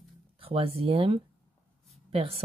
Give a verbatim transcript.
Troisième personne.